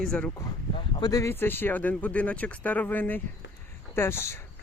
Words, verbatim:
І за руку. Подивіться, ще один будиночок старовинний. Теж